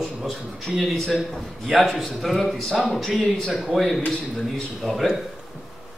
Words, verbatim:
doslovno činjenice, ja ću se držati samo činjenica koje mislim da nisu dobre,